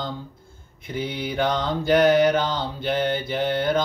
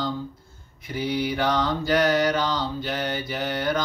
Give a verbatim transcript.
Shri Ram Jai Ram Jai Jai Ram.